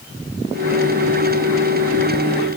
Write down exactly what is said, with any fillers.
(no speech)